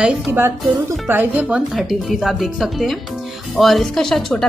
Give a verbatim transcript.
Price की बात करूँ तो प्राइस है वन थर्टी रुपीज़, आप देख सकते हैं। और इसका शायद छोटा